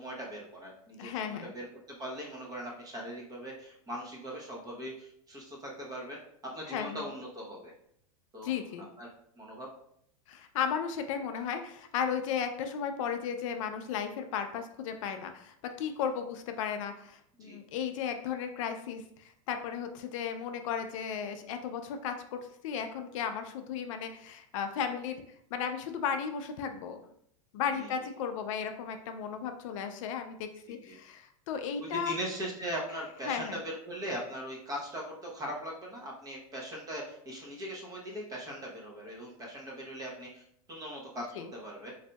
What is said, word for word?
সময়টা বের করার। নিজের হ্যাঁ, সময়টা হ্যাঁ। বের করতে পারলেই মনে করেন আপনি শারীরিকভাবে, মানসিকভাবে সবভাবেই সুস্থ থাকতে পারবেন। আপনার জীবনটা একদম। উন্নত হবে। তো জি, জি। আপনার মনোভাব? আমারও সেটাই মনে হয়। আর ওই যে একটা সময় পরে যে, যে মানুষ লাইফ এর পারপাস খুঁজে পায় না বা কি করব বুঝতে পারে না। জি। উম এই যে এক ধরনের ক্রাইসিস, তারপরে হচ্ছে যে মনে করে যে এত বছর কাজ করতেছি, এখন কি আমার শুধুই মানে আ ফ্যামিলির মানে আমি শুধু বাড়িই বসে থাকবো। জি, বাড়ির জি, কাজই করব বা এরকম একটা মনোভাব চলে আসে আমি দেখছি। জি, জি। তো ওই এইটা যে দিনের শেষে আপনার হ্যাঁ, প্যাশনটা হ্যাঁ। বের করলে আপনার ওই কাজটা করতেও খারাপ লাগবে না। আপনি প্যাশনটা এই স নিজেকে সময় দিলেই প্যাশনটা বের হবে এবং প্যাশনটা বের হইলে আপনি সুন্দর মতো কাজ জি। করতে পারবেন।